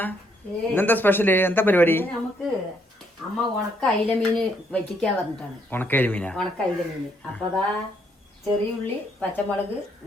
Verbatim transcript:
ഇന്നെന്താ സ്പെഷ്യല്? എന്താ പരിപാടി? നമുക്ക് അമ്മ ഉണക്ക അയില മീന് വറ്റിക്കാൻ പറഞ്ഞിട്ടാണ്. ഉണക്ക അയില മീനാ? ഉണക്ക അയില മീന്. അപ്പൊ അതാ ചെറിയ ഉള്ളി, പച്ചമുളക്,